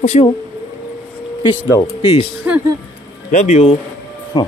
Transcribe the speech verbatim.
Push you. Peace daw. Peace. Love you. Huh.